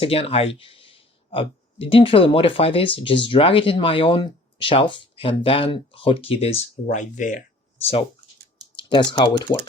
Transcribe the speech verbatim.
again, I uh, didn't really modify this, just drag it in my own shelf and then hotkey this right there. So that's how it works.